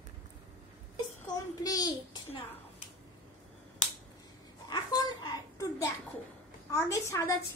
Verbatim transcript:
It's complete now. এখন একটু দেখো, আগে সাদা ছিল।